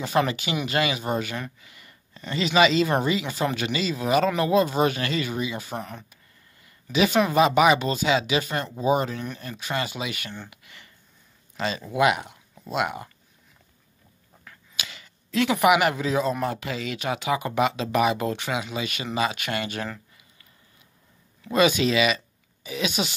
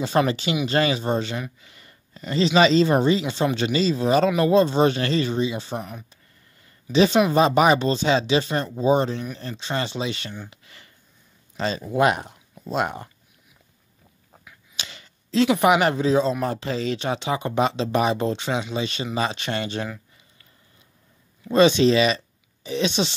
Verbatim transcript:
from the King James Version. He's not even reading from Geneva. I don't know what version he's reading from. Different Bibles had different wording and translation. Like, wow. Wow. You can find that video on my page. I talk about the Bible translation not changing. Where's he at? It's a